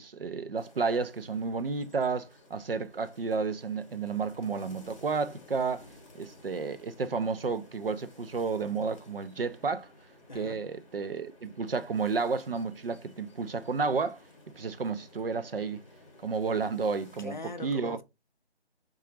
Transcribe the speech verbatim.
eh, las playas que son muy bonitas, hacer actividades en, en el mar como la moto acuática, este, este famoso que igual se puso de moda como el jetpack, que te, te impulsa como el agua, es una mochila que te impulsa con agua, y pues es como si estuvieras ahí como volando ahí como claro, un poquillo. Como